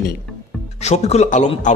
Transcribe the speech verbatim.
Shafiqul Alam